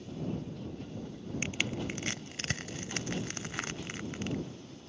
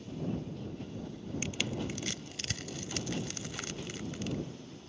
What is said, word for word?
(no speech)